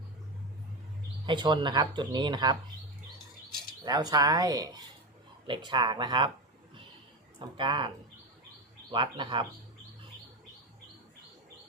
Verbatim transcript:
ให้ชนนะครับจุดนี้นะครับแล้วใช้เหล็กฉากนะครับทำการวัดนะครับ